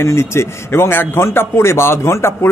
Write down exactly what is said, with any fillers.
নিচ্ছে এবং এক ঘন্টা পরে বা আধ ঘন্টা পরে